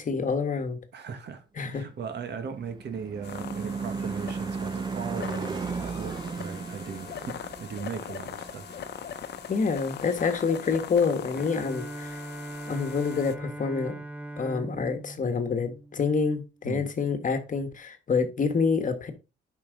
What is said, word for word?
tea all around. Well, I, I don't make any uh, any proclamations about the quality of my work, but I, I do I do make a lot of stuff. Yeah, that's actually pretty cool. And me, I'm I'm really good at performing um arts. Like I'm good at singing, Mm. dancing, acting, but give me a